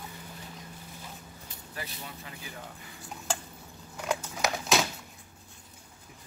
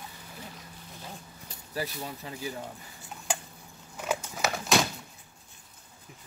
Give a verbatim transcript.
That's actually why I'm trying to get uh